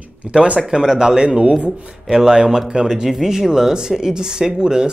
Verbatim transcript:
vídeo. Então essa câmera da Lenovo, ela é uma câmera de vigilância e de segurança